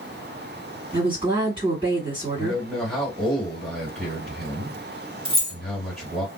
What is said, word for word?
I was glad to obey this order. You don't know how old I appeared to him, and how much